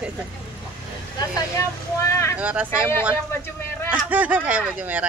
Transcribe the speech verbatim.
Rasanya muah. Rasanya kayak muah. Yang baju merah. Kayak baju merah.